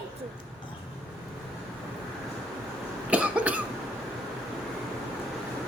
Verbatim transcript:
(no speech)